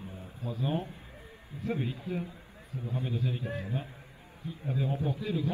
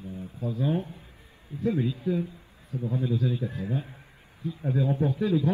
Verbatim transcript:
trois ans, Isabelle, c'est Mohamed Hosseini quatre-vingts, qui avait remporté le grand